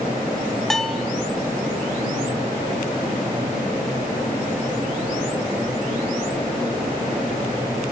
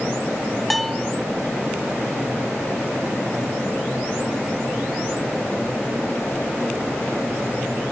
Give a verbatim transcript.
(no speech)